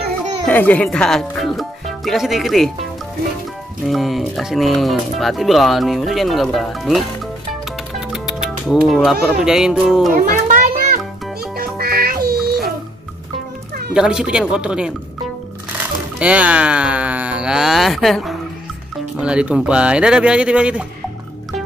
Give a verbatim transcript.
Jangan takut. Dikasih dikit nih. Nih, kasih nih. Pati berani, masa jangan nggak berani. Tuh, lapar tuh Jain tuh. Emang banyak. Itu pahit. Jangan di situ, jangan kotor, Jain. Ya, kan. Malah ditumpahin. Udah, udah biar aja, biar aja.